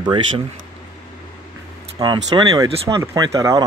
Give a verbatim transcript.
vibration. Um, so anyway, just wanted to point that out.